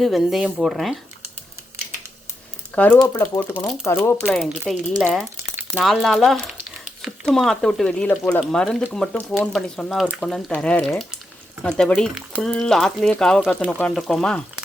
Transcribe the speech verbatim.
வெந்தயம் போடுறேன். கருவேப்பிலை போட்டுக்கணும். கருவேப்பிலை என்கிட்ட இல்லை, நாலு நாளாக சுத்தமாக ஆற்ற விட்டு வெளியில் போகல. மருந்துக்கு மட்டும் ஃபோன் பண்ணி சொன்னால் அவர் கொண்டு வந்து தராரு. மற்றபடி ஃபுல் ஆற்றுலையே காவை காத்துன்னு உட்காந்துருக்கோமா.